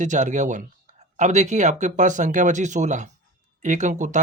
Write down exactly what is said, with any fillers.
चार गया वन। अब देखिए आपके पास संख्या बची सोलह, एक अंक उतार